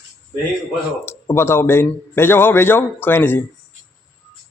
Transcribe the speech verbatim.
બે ઉભા થાઓ ઉભા થાઓ બેન બે જાઓ હો બે જાઓ કંઈ નથી